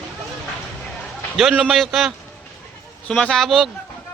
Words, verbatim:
John, lumayo ka. Sumasabog.